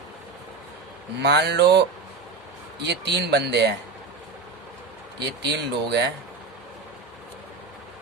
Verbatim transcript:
मान लो ये तीन बंदे हैं, ये तीन लोग हैं,